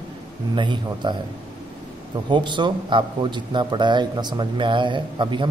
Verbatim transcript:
नहीं होता है। तो होप सो आपको जितना पढ़ाया इतना समझ में आया है। अभी हम